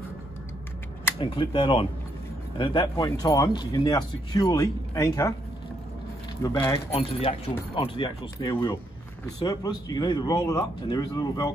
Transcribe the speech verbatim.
and clip that on. And at that point in time, you can now securely anchor your bag onto the actual onto the actual spare wheel. The surplus, you can either roll it up, and there is a little Velcro